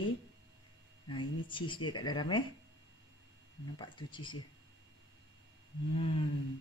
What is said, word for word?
Nah, ini cheese dia kat dalam eh. Nampak tu cheese dia. Hmm.